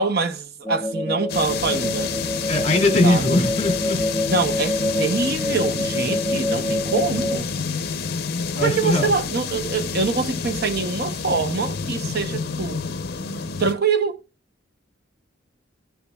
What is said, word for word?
mas assim, não tanto ainda. É, ainda é terrível. Não, é terrível, gente, não tem como. Porque você não, não, eu não consigo pensar em nenhuma forma que seja, tipo, tranquilo.